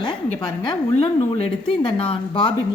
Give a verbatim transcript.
இங்கே பாருங்கள், உள்ளன் நூல் எடுத்து இந்த நான் பாபின்